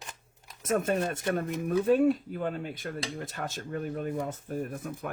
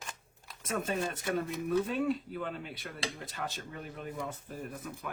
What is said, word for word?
something that's going to be moving, you want to make sure that you attach it really, really well so that it doesn't fly